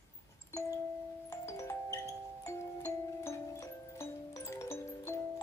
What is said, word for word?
(no speech)